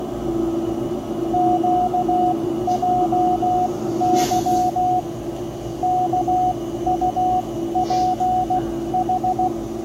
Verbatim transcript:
(no speech)